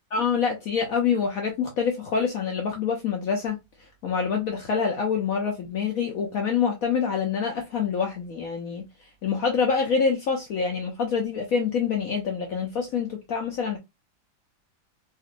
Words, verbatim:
اه لا، تقيلة قوي وحاجات مختلفة خالص عن اللي باخده بقى في المدرسة، ومعلومات بدخلها لأول مرة في دماغي، وكمان معتمد على ان انا افهم لوحدي يعني. المحاضرة بقى غير الفصل، يعني المحاضرة دي بيبقى فيها ميتين بني آدم، لكن الفصل انتوا بتاع مثلا